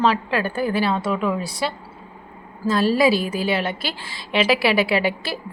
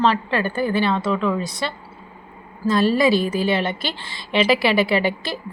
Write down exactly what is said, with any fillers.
മട്ടെടുത്ത് ഇതിനകത്തോട്ട് ഒഴിച്ച് നല്ല രീതിയിൽ ഇളക്കി ഇടയ്ക്കിടയ്ക്കിടയ്ക്ക്